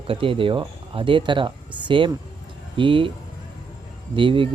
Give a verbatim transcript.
ಕಥೆ ಇದೆಯೋ ಅದೇ ಥರ ಸೇಮ್ ಈ ದೇವಿಗೂ